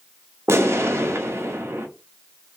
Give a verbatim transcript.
(no speech)